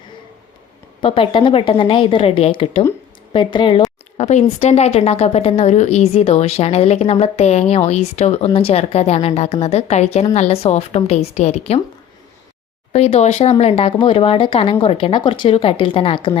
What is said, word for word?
അപ്പോൾ പെട്ടെന്ന് പെട്ടെന്ന് തന്നെ ഇത് റെഡിയായി കിട്ടും. അപ്പോൾ ഇത്രയേ ഉള്ളൂ. അപ്പോൾ ഇൻസ്റ്റൻ്റ് ആയിട്ട് ഉണ്ടാക്കാൻ പറ്റുന്ന ഒരു ഈസി ദോശയാണ്. ഇതിലേക്ക് നമ്മൾ തേങ്ങയോ ഈസ്റ്റോ ഒന്നും ചേർക്കാതെയാണ് ഉണ്ടാക്കുന്നത്. കഴിക്കാനും നല്ല സോഫ്റ്റും ടേസ്റ്റി ആയിരിക്കും. അപ്പോൾ ഈ ദോശ നമ്മൾ ഉണ്ടാക്കുമ്പോൾ ഒരുപാട് കനം കുറയ്ക്കേണ്ട, കുറച്ചൊരു കട്ടിയിൽ തന്നെ ആക്കുന്നത്